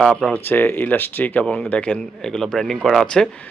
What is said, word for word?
আপনার হচ্ছে ইলাস্টিক এবং দেখেন এগুলো ব্র্যান্ডিং করা আছে।